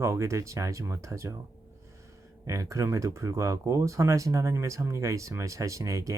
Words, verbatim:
오게 될지 알지 못하죠. 예, 그럼에도 불구하고 선하신 하나님의 섭리가 있음을 자신에게